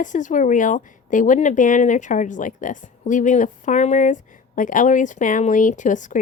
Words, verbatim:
This were real, they wouldn't abandon their charges like this, leaving the farmers like Ellery's family to a scrape.